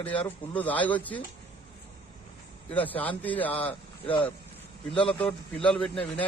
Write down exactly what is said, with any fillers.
గారు ఫుల్ దాగొచ్చి ఇక్కడ శాంతి ఇక్కడ పిల్లలతో పిల్లలు పెట్టిన వినాయక